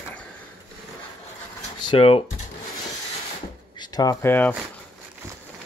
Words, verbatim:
So, top half